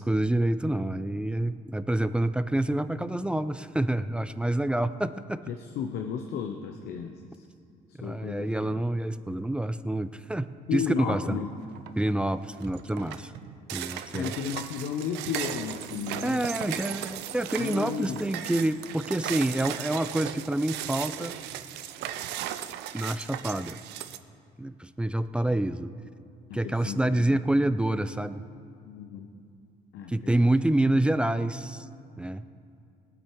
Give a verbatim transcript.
coisas direito, não. Aí, aí, por exemplo, quando tá criança, ele vai para Caldas Novas. Eu acho mais legal. Que é super gostoso para as crianças. Super. E ela não, e a esposa não gosta muito. Diz que não gosta, né? Pirinópolis, Pirinópolis é massa. É, é, Pirinópolis tem aquele. Porque assim, é, é uma coisa que para mim falta na Chapada, principalmente Alto Paraíso, que é aquela cidadezinha acolhedora, sabe? Que tem muito em Minas Gerais, né?